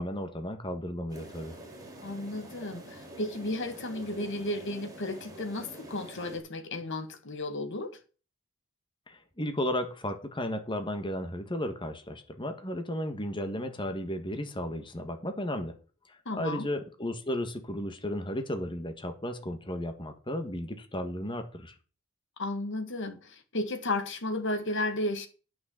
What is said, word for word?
ortadan kaldırılamıyor tabii. Anladım. Peki bir haritanın güvenilirliğini pratikte nasıl kontrol etmek en mantıklı yol olur? İlk olarak farklı kaynaklardan gelen haritaları karşılaştırmak, haritanın güncelleme tarihi ve veri sağlayıcısına bakmak önemli. Tamam. Ayrıca uluslararası kuruluşların haritalarıyla çapraz kontrol yapmak da bilgi tutarlılığını arttırır. Anladım. Peki tartışmalı bölgelerde yaşayan